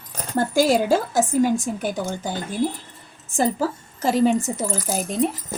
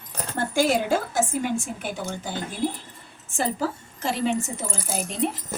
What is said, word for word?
ಮತ್ತು ಎರಡು ಹಸಿಮೆಣಸಿನ್ಕಾಯಿ ತೊಗೊಳ್ತಾ ಇದ್ದೀನಿ, ಸ್ವಲ್ಪ ಕರಿಮೆಣಸು ತೊಗೊಳ್ತಾ ಇದ್ದೀನಿ,